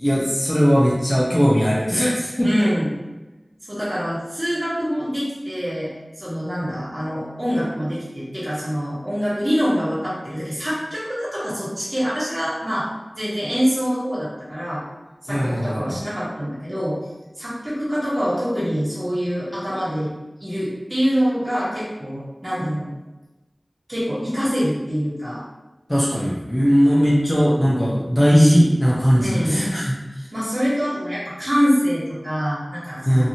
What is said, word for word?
いや、それはめっちゃ興味ある。うん。そう、だから数学もできて、そのなんだ、あの、音楽もできて、ってかその音楽理論が分かってる。だけど作曲だとかそっち系、私はまあ全然演奏の方だったから、作曲とかはしなかったんだけど、作曲家とかは特にそういう頭でいるっていうのが結構、なんだろう、結構活かせるっていうか、確かに。うん、もうめっちゃ、なんか、大事な感じ。うん。まあそれとあともやっぱ感性とか、なんかその、うん。